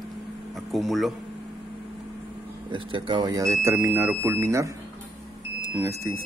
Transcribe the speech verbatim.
acúmulo. Este acaba ya de terminar o culminar en este instante.